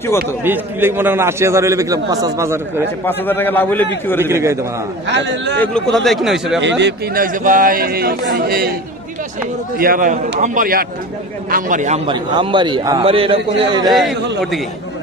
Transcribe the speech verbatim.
কত বিক্রি মনে হয় আশি হাজার হলে বিক্রি পাঁচ হাজার পাঁচ হাজার টাকা লাভ হলে বিক্রি করে বিক্রি করে দেবো। এগুলো কোথা থেকে কিনা হয়েছিল? কিনা হয়েছে ভাই আমবাড়ি আমবাড়ি আমবাড়ি আমবাড়ি আমবাড়ি এটা কোন ওর দিকে